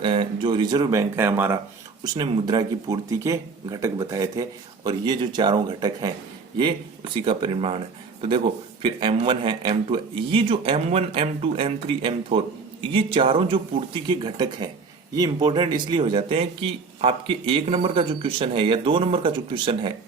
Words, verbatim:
जो reserve bank है हमारा, उसने मुद्रा की पूर्ति के घटक बताए थे, और ये जो चारों घटक हैं ये उसी का परिमाण है। तो देखो फिर एम वन है, एम टू है, ये जो M one, M to, M three, M four, ये चारों जो पूर्ति के घटक हैं ये इंपॉर्टेंट इसलिए हो जाते हैं कि आपके एक नंबर का जो क्वेश्चन है या दो नंबर का जो क्वेश्चन है